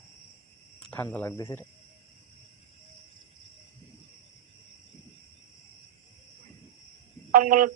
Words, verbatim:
ঠান্ডা লাগতেছে রে।